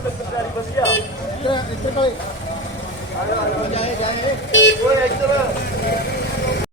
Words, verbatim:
ਵਧੀਆ ਇੱਥੇ ਇੱਥੇ ਜਾਏ ਜਾਏ ਓਏ ਇੱਧਰ